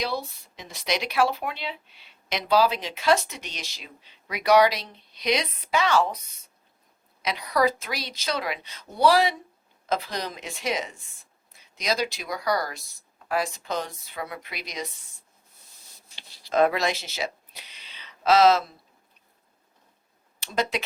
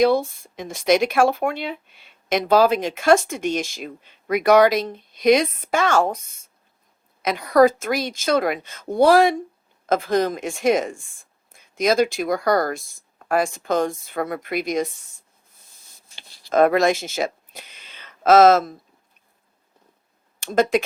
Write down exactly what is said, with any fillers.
appeals in the state of California involving a custody issue regarding his spouse and her three children, one of whom is his. The other two are hers, I suppose, from a previous uh, relationship. Um, but the